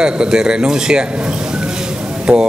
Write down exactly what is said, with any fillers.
de renuncia por